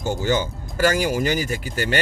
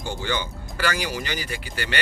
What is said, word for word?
거고요. 차량이 오 년이 됐기 때문에